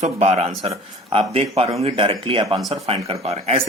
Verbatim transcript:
तो बारह आंसर आप देख पा रहे होंगे, डायरेक्टली आप आंसर फाइंड कर पा रहे हैं। ऐसे